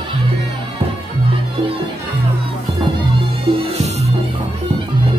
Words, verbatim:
(no speech)